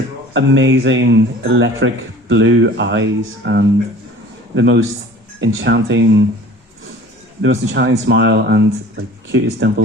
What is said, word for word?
amazing electric blue eyes and the most enchanting, the most enchanting smile and like cutest dimple.